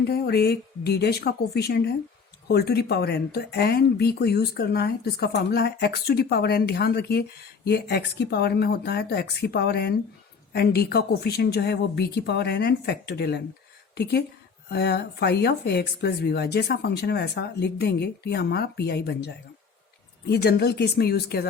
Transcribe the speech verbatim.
है और एक डी डैश का कोफिशिएंट है whole to the power N. तो एन बी को यूज करना है तो इसका फॉर्मूला है x to the power N. ध्यान रखिए ये एक्स की पावर में होता है तो एक्स की पावर एन एंड डी का कोफिशिएंट जो है वो बी की power N and factorial N. ठीक है, phi of A x plus B Y जैसा फंक्शन है वैसा लिख देंगे तो ये हमारा पी आई बन जाएगा। ये जनरल केस में यूज किया जाता है।